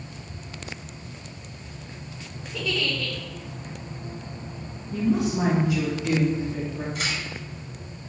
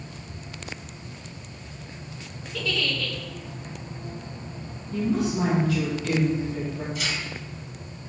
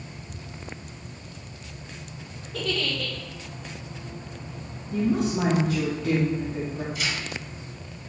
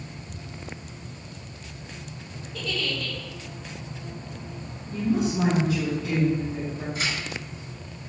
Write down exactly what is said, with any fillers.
You must mind your doing a good work.